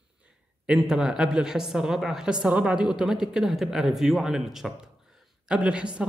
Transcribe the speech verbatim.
انت بقى قبل الحصه الرابعه، الحصه الرابعه دي اوتوماتيك كده هتبقى ريفيو عن التشابتر. قبل الحصه